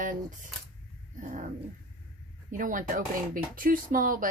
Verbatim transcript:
And um, you don't want the opening to be too small, but